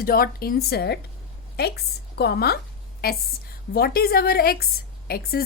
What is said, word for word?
dot insert x comma s. What is our x? X is